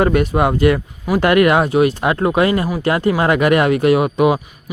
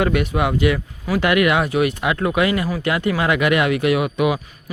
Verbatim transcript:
બેસવા આવજે, હું તારી રાહ જોઈશ। આટલું કહીને હું ત્યાંથી મારા ઘરે આવી ગયો હતો।